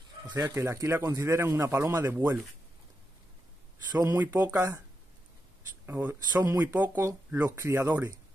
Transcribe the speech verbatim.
O sea que aquí la consideran una paloma de vuelo. Son muy pocas, son muy pocos los criadores.